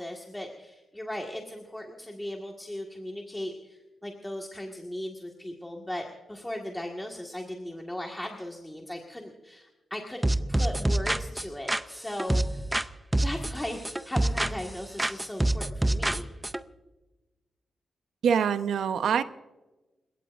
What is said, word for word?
this, but you're right. It's important to be able to communicate like those kinds of needs with people. But before the diagnosis, I didn't even know I had those needs. I couldn't I couldn't put words to it. So that's why having that diagnosis is so important for me. Yeah, no, I